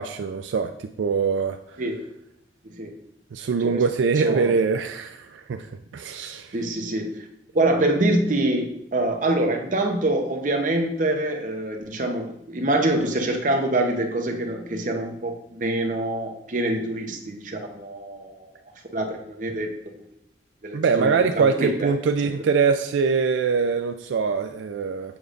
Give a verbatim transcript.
non so, tipo Sì, sì, sì. sul C'è lungo questo termine. diciamo sì, sì, sì. Guarda, per dirti, eh, allora, intanto ovviamente, eh, diciamo, immagino tu stia cercando, Davide, cose che, che siano un po' meno piene di turisti, diciamo, affollate, come mi hai detto, quindi delle Beh, zone più magari qualche punto tranquille. di interesse, non so, eh,